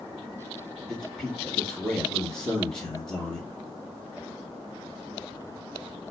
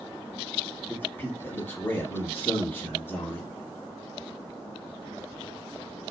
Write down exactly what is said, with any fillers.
Big piece that looks red when the sun shines on it.